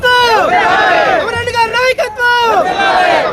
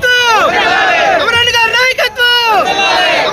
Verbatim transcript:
నాయకత్వం.